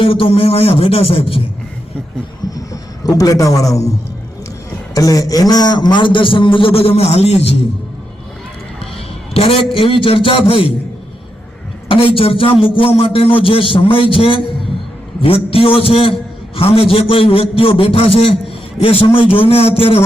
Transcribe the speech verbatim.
તો મેં અહીંયા વેડા સાહેબ છે ઉપલેટા વાળાઓનું, એટલે એના માર્ગદર્શન મુજબ જ અમે હાલીએ છીએ. ક્યારેક એવી ચર્ચા થઈ અને એ ચર્ચા મૂકવા માટેનો જે સમય છે, વ્યક્તિઓ છે, સામે જે કોઈ વ્યક્તિઓ બેઠા છે, એ સમય જોઈને અત્યારે